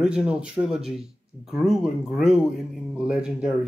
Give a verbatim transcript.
original trilogy grew and grew in, in legendary